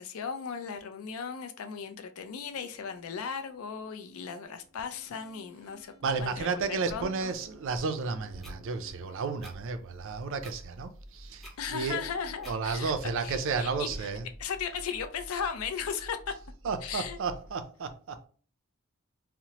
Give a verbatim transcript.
sesión o la reunión está muy entretenida y se van de largo y las horas pasan y no se... Vale, imagínate que les pones las dos de la mañana, yo qué sé, o la una, me da igual, la hora que sea, ¿no? Y, o las doce, la que sea, no lo sé. Eso te iba a decir, yo pensaba menos.